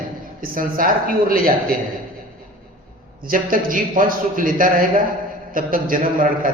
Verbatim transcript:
इस संसार की ओर ले जाते हैं। जब तक जीव फल सुख लेता रहेगा तब तक जन्म मरण का